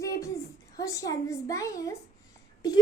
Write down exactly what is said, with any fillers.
Hepiniz hoş geldiniz. Ben Yağız.